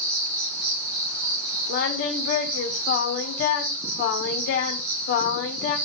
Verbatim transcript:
London Bridge is falling down, falling down, falling down.